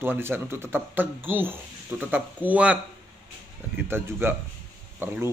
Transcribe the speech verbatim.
Tuhan di sana untuk tetap teguh, untuk tetap kuat. Dan kita juga perlu